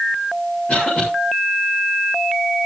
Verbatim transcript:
(no speech)